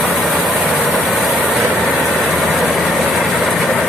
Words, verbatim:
(no speech)